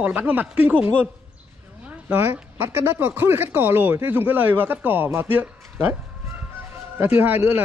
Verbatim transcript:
Cỏ bắn vào mặt kinh khủng luôn. Đấy, bắt cắt đất mà không được cắt cỏ nổi, thế dùng cái lầy và cắt cỏ mà tiện. Đấy. Cái thứ hai nữa là